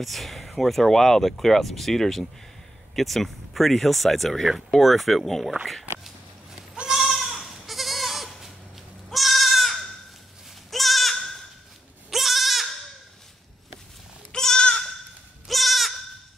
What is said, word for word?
It's worth our while to clear out some cedars and get some pretty hillsides over here, or if it won't work.